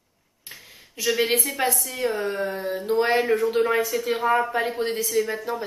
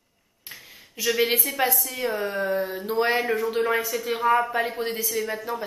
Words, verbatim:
Je vais laisser passer euh, Noël, le jour de l'an, et cetera. Pas les poser des C V maintenant